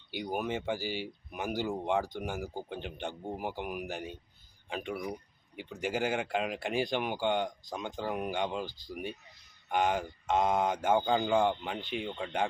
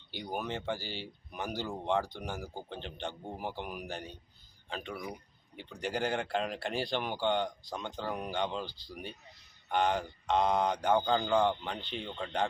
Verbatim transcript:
ఈ హోమియోపతి మందులు వాడుతున్నందుకు కొంచెం తగ్గుముఖం ఉందని అంటున్నారు. ఇప్పుడు దగ్గర దగ్గర కనీసం ఒక సంవత్సరం కావస్తుంది. ఆ దవాఖానలో మనిషి ఒక డాక్టర్